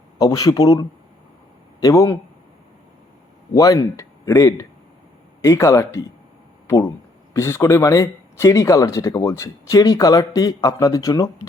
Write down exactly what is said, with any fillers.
অবশ্যই পড়ুন। এবং ওয়াইন্ড রেড এই কালারটি পড়ুন, বিশেষ করে মানে চেরি কালার যেটাকে বলছে, চেরি কালারটি আপনাদের জন্য